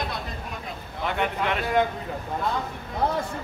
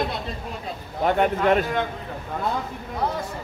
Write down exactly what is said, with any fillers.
Bak hadi karış.